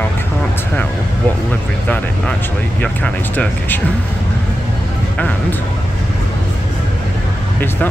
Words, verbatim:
I can't tell what livery that is. Actually, yeah, I can, it's Turkish. And is that